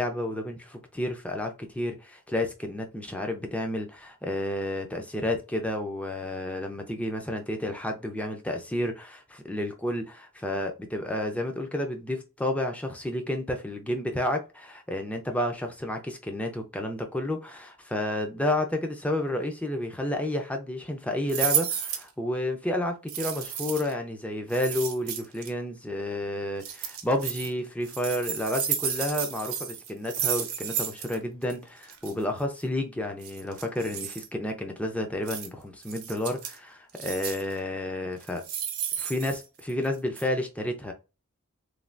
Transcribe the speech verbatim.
لعبة وده بنشوفه كتير في ألعاب كتير، تلاقي سكنات مش عارف بتعمل آه، تأثيرات كده، ولما تيجي مثلا تقتل حد وبيعمل تأثير ف- للكل، فبتبقى زي ما تقول كده بتضيف طابع شخصي ليك انت في الجيم بتاعك، ان انت بقى شخص معاك سكنات والكلام ده كله. فده اعتقد السبب الرئيسي اللي بيخلي اي حد يشحن في اي لعبة. وفي العاب كتيرة مشهورة يعني زي فالو، ليج اوف ليجندز، بابجي، فري فاير، الالعاب دي كلها معروفة بسكناتها وسكناتها مشهورة جدا. وبالاخص ليج، يعني لو فاكر ان في سكنها كانت نازلة تقريبا ب خمسمية دولار. آه، ف في ناس في ناس بالفعل اشتريتها.